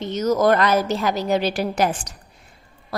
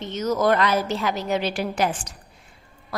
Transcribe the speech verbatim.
P U, or I'll be having a written test.